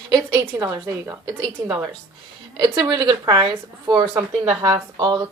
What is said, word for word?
It's eighteen dollars. There you go. It's eighteen dollars. It's a really good price for something that has all the